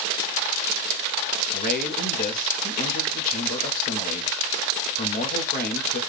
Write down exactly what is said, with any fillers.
Arrayed in this, he entered the chamber of simile. Her mortal frame took